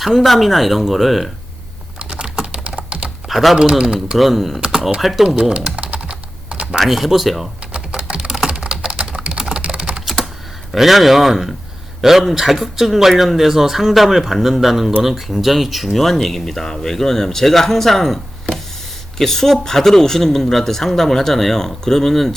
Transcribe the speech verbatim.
상담이나 이런 거를 받아보는 그런 어, 활동도 많이 해보세요. 왜냐면 여러분 자격증 관련돼서 상담을 받는다는 거는 굉장히 중요한 얘기입니다. 왜 그러냐면 제가 항상 이렇게 수업 받으러 오시는 분들한테 상담을 하잖아요. 그러면은